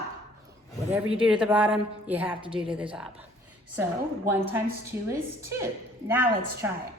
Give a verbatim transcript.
Whatever you do to the bottom, you have to do to the top. So one times two is two. Now let's try it.